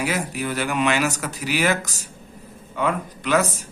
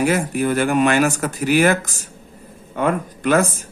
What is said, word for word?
तो ये हो जाएगा माइनस का थ्री एक्स और प्लस